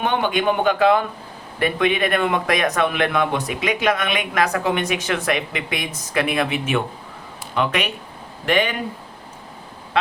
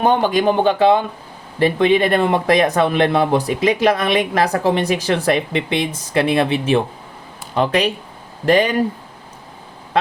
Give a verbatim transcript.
mo, mag-imo mo account, then pwede na din mo magtaya sa online mga boss. I-click lang ang link nasa comment section sa F B page kani nga video. Okay? Then